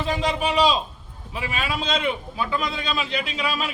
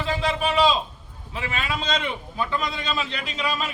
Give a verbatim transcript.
సందర్భంలో మరి మేడం గారు మొట్టమొదటిగా మన జడ్డింగ్ గ్రామానికి